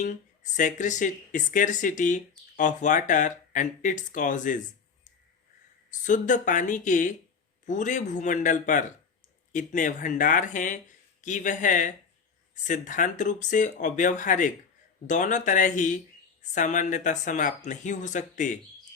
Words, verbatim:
scarcity of water and its causes। शुद्ध पानी के पूरे भूमंडल पर इतने भंडार हैं कि वह सिद्धांत रूप से और व्यवहारिक दोनों तरह ही सामान्यतः समाप्त नहीं हो सकते।